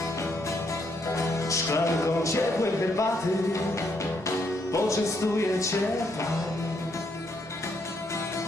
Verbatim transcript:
Szklanką ciepłej herbaty poczęstuję cię tam.